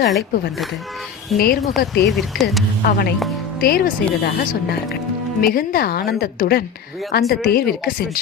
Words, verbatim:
அழைப்பு வந்தது. நேர்முக தேர்விற்கு அவனை தேர்வு செய்ததாக சொன்னார்கள். மிகுந்த ஆனந்தத்துடன் அந்த தேர்விற்கு சென்றான்.